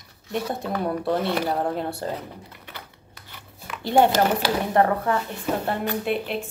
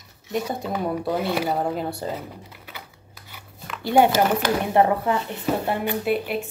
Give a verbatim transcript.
De estos tengo un montón y la verdad que no se venden. Y la de frambuesa y pimienta roja es totalmente excelente.